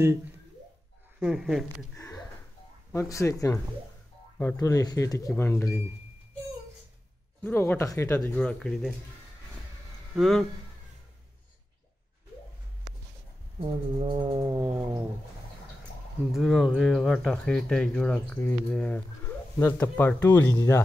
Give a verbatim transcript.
مکسیکن ټولې خېټې کې باندې نور غټه خېټه دې جوړه کړې ده الله دوه غټه خېټه جوړه کړې ده دلته پټولې دي دا